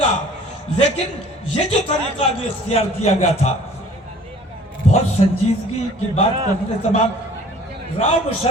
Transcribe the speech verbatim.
लेकिन ये जो तरीका भी इख्तियार किया गया था, बहुत संजीदगी की बात करते तमाम राम